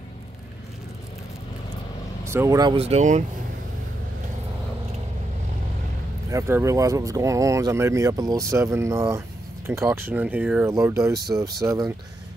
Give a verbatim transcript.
So what I was doing after I realized what was going on is I made me up a little seven uh, concoction in here, a low dose of seven